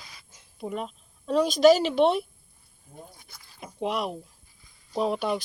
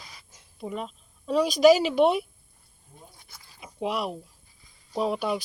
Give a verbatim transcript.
Pula. Anong isda ini, boy? Wow. Wow tawag